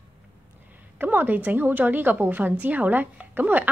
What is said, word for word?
咁我哋整好咗呢個部分之後咧，咁佢